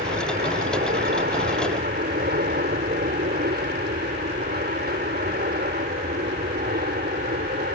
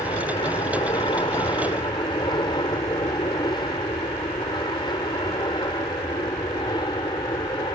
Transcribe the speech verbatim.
(no speech)